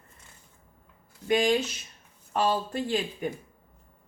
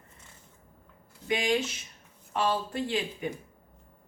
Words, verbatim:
beş, altı, yedi.